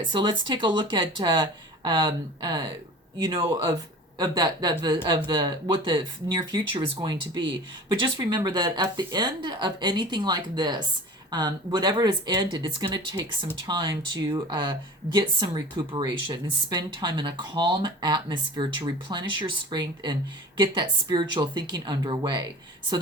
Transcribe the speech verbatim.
So let's take a look at, uh, um, uh, you know, of of that, that the of the what the near future is going to be. But just remember that at the end of anything like this, um, whatever is ended, it's going to take some time to uh, get some recuperation and spend time in a calm atmosphere to replenish your strength and get that spiritual thinking underway. So